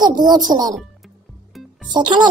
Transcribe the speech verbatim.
দিয়েছিলেন। সেখানে